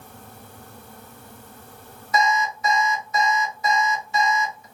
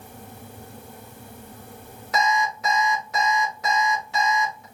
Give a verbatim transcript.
(no speech)